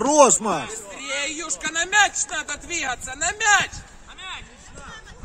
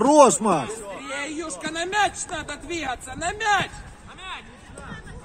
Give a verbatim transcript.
Хорош, Макс! Ей, Юшка, на мяч надо двигаться, на мяч!